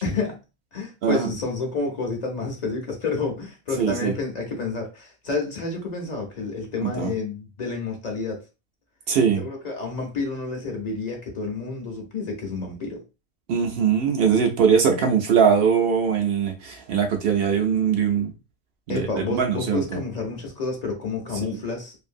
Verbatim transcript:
Pues Ajá, son, son como cositas más específicas, pero, pero que sí, también hay, sí, pen- hay que pensar. ¿Sabes, sabes yo qué he pensado? Que el, el tema contame. de, de la inmortalidad. Yo Sí, creo que a un vampiro no le serviría que todo el mundo supiese que es un vampiro. ujú. Es decir, podría estar camuflado en, en la cotidianidad de un, de un, de- Epa, del vos, humano, vos puedes ¿cierto? camuflar muchas cosas, pero ¿cómo Sí. camuflas?